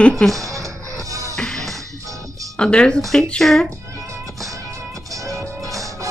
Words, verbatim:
Oh, there's a picture.